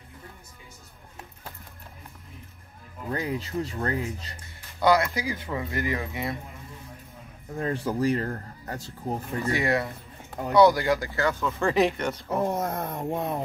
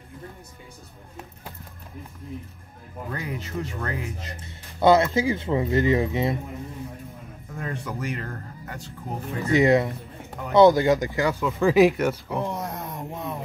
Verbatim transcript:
Rage? Who's Rage? Uh, I think it's from a video game. And there's the leader. That's a cool figure. Yeah. Like oh, they got the castle freak. That's cool. Oh, wow. wow.